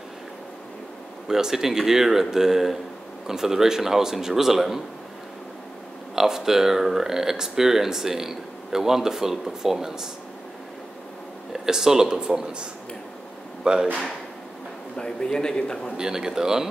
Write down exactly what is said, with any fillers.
We are sitting here at the Confederation House in Jerusalem after experiencing a wonderful performance, a solo performance yeah. by by Biene Getaron.